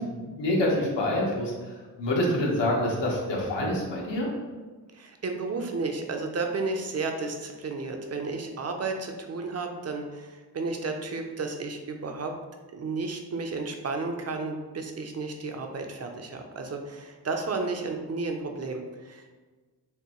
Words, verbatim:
negativ beeinflusst. Würdest du denn sagen, dass das der Fall ist bei dir? Im Beruf nicht. Also, da bin ich sehr diszipliniert. Wenn ich Arbeit zu tun habe, dann bin ich der Typ, dass ich überhaupt nicht mich entspannen kann, bis ich nicht die Arbeit fertig habe. Also, das war nicht 'n nie ein Problem.